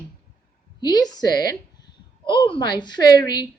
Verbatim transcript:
He said, "Oh, my fairy,